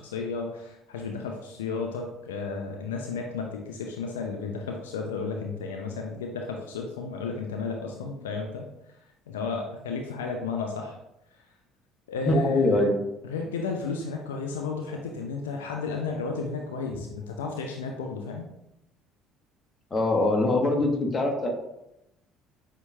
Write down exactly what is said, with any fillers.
شخصية، محدش بيتدخّل في خصوصياتك، آآ الناس هناك ما بتتكسفش مثلًا اللي بيتدخّل في خصوصياتها يقول لك أنت يعني مثلًا تيجي تتدخّل في خصوصيتهم يقول لك أنت مالك أصلًا، فاهم أنت؟ اللي هو خليك في حالك بمعنى أصح. أيوه، آآ أيوه. غير كده الفلوس هناك كويسة برضه في حتّة إن أنت الحد الأدنى للرواتب هناك كويس، أنت تعرف تعيش هناك برضه، فاهم؟ آه، آه، اللي هو برضه أنت كنت تعرف ت